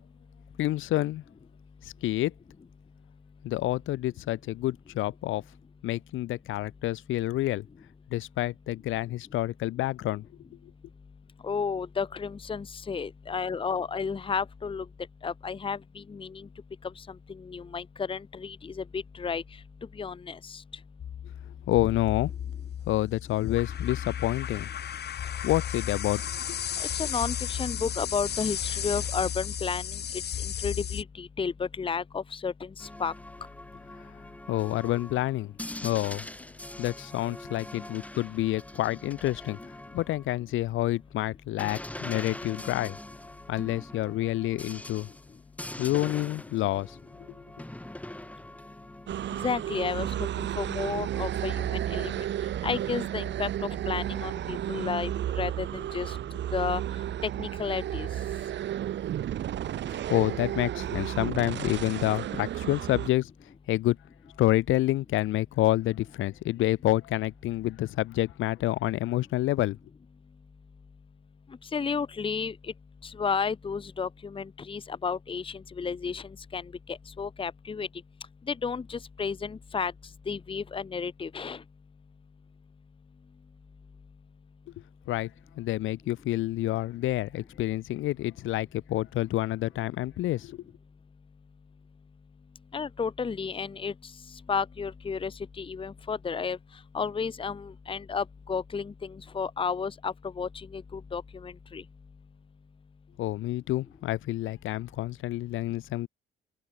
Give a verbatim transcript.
Crimson Skate, the author did such a good job of making the characters feel real despite the grand historical background. Oh, the Crimson State. I'll uh, I'll have to look that up. I have been meaning to pick up something new. My current read is a bit dry, to be honest. Oh no, oh, that's always disappointing. What's it about? It's a non-fiction book about the history of urban planning. It's incredibly detailed, but lack of certain spark. Oh, urban planning. Oh, that sounds like it would- could be a quite interesting, but I can see how it might lack narrative drive unless you're really into zoning laws. Exactly, I was hoping for more of a human element. I guess the impact of planning on people life rather than just the technicalities. Oh, that makes sense. Sometimes even the factual subjects, a good storytelling can make all the difference. It's about connecting with the subject matter on emotional level. Absolutely, it's why those documentaries about Asian civilizations can be ca- so captivating. They don't just present facts, they weave a narrative. Right? They make you feel you're there, experiencing it. It's like a portal to another time and place. Uh, totally, and it spark your curiosity even further. I always um end up googling things for hours after watching a good documentary. Oh, me too. I feel like I'm constantly learning something.